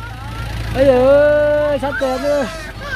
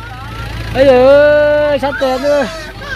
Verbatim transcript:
Ây ơi, sắp kẹt rồi.